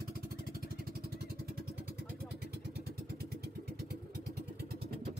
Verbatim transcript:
(no speech)